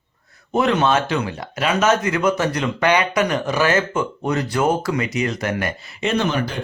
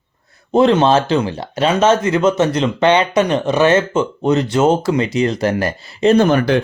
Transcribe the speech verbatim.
ഒരു മാറ്റവുമില്ല. രണ്ടായിരത്തി ഇരുപത്തഞ്ചിലും പാറ്റേൺ റേപ്പ് ഒരു ജോക്ക് മെറ്റീരിയൽ തന്നെ എന്ന് പറഞ്ഞിട്ട്